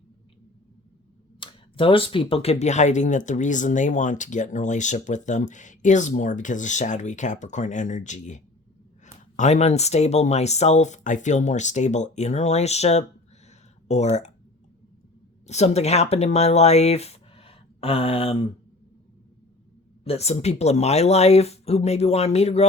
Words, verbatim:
Those people could be hiding that the reason they want to get in a relationship with them is more because of shadowy Capricorn energy. I'm unstable myself. I feel more stable in a relationship, or something happened in my life um, that some people in my life who maybe wanted me to grow